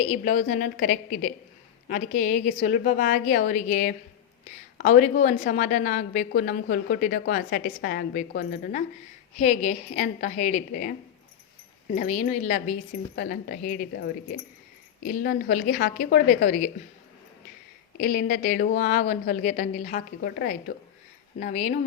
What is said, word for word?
ಈ ಬ್ಲೌಸ್ ಅನ್ನೋದು ಕರೆಕ್ಟ್ ಇದೆ. ಅದಕ್ಕೆ ಹೇಗೆ ಸುಲಭವಾಗಿ ಅವರಿಗೆ ಅವರಿಗೂ ಒಂದು ಸಮಾಧಾನ ಆಗಬೇಕು, ನಮ್ಗೆ ಹೊಲ್ಕೊಟ್ಟಿದ್ದಕ್ಕೂ ಸ್ಯಾಟಿಸ್ಫೈ ಆಗಬೇಕು ಅನ್ನೋದನ್ನು ಹೇಗೆ ಅಂತ ಹೇಳಿದರೆ, ನಾವೇನೂ ಇಲ್ಲ ಬಿ ಸಿಂಪಲ್ ಅಂತ ಹೇಳಿದರೆ ಅವರಿಗೆ ಇಲ್ಲೊಂದು ಹೊಲಿಗೆ ಹಾಕಿ ಕೊಡಬೇಕು. ಅವರಿಗೆ ಇಲ್ಲಿಂದ ತೆಳುವಾಗ ಒಂದು ಹೊಲಿಗೆ ತಂದು ಇಲ್ಲಿ ಹಾಕಿ ಕೊಟ್ಟರೆ ಆಯಿತು. ನಾವೇನು